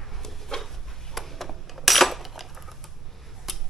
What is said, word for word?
(no speech)